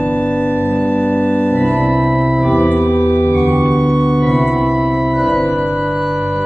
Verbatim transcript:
(no speech)